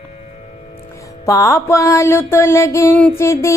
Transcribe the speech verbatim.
పాపాలు తొలగించి